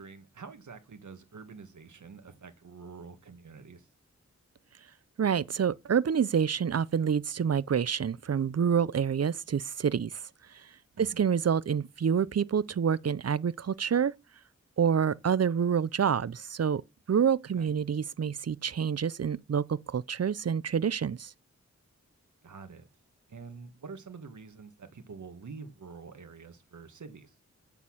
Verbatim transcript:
How exactly does urbanization affect rural communities? Right, so urbanization often leads to migration from rural areas to cities. This can Hmm. result in fewer people to work in agriculture or other rural jobs. So, rural Okay, communities may see changes in local cultures and traditions. got it. And what are some of the reasons that people will leave rural areas for cities?